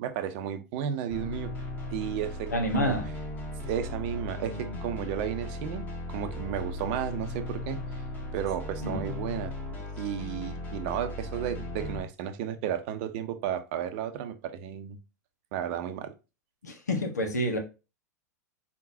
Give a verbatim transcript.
me pareció muy buena, Dios mío. Y ese, la animada. Esa misma, es que como yo la vi en el cine, como que me gustó más, no sé por qué, pero pues estuvo muy buena. Y, y no, eso de, de que nos estén haciendo esperar tanto tiempo para pa ver la otra me parece, la verdad, muy mal. Pues sí, la,